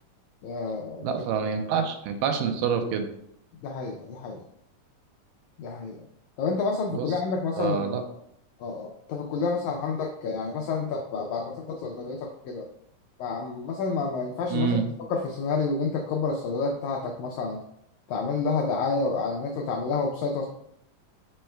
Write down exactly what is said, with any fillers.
ده لا صراحة ما ينفعش ما ينفعش نتصرف كده. ده حقيقة، ده حقيقة، ده حقيقة. طب انت مثلا في الكلية بص عندك آه مثلا، لا. اه انت في الكلية مثلا عندك يعني مثلا انت ب- بعد ما تخلص صيدليتك وكده، مع- مثلا ما, ما ينفعش مثلا امم تفكر في سيناريو ان انت تكبر الصيدلية بتاعتك مثلا، تعمل لها دعاية واعلانات وتعمل لها ويب سايت